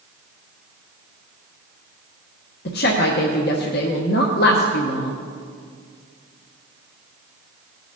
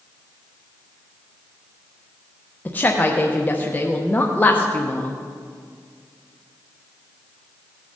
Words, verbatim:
The check I gave you yesterday will not last you long.